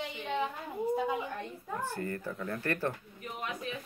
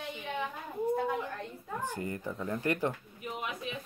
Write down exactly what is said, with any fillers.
Ahí está caliente. Sí, está calientito. Yo así es.